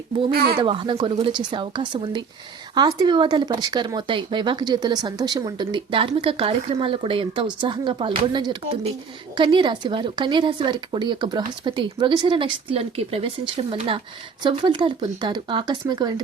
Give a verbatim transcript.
భూమి లేదా వాహనం కొనుగోలు చేసే అవకాశం ఉంది. ఆస్తి వివాదాలు పరిష్కారం అవుతాయి. వైవాహిక జీవితంలో సంతోషం ఉంటుంది. ధార్మిక కార్యక్రమాల్లో కూడా ఎంతో ఉత్సాహంగా పాల్గొనడం జరుగుతుంది. కన్యా రాశి వారు కన్యా రాశి వారికి కూడా యొక్క బృహస్పతి మృగశిర నక్షత్రంలోనికి ప్రవేశించడం వలన శుభ ఫలితాలు పొందుతారు. ఆకస్మికమైన